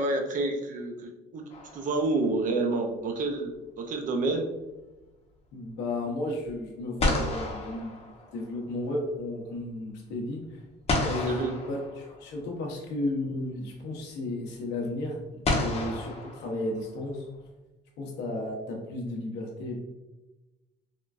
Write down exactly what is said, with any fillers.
Et après, que, que- où tu te vois où réellement? Dans quel, dans quel domaine? Bah, moi, je, je me vois dans, dans le développement web, comme, comme je t'ai dit. Et bah, surtout parce que je pense que c'est c'est l'avenir et surtout travailler à distance. Je pense que tu as plus de liberté